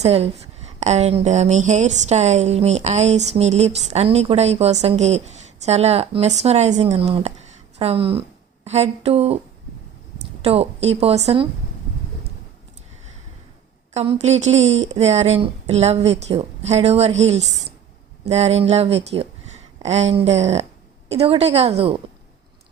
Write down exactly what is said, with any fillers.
Self and me hair style, me ice, me lips అన్నీ కూడా ఈ పర్సన్కి చాలా మెస్మరైజింగ్ అనమాట. ఫ్రమ్ హెడ్ టు టో ఈ person completely they are in love with you. Head over heels they are in love with you. And ఇదొకటే కాదు,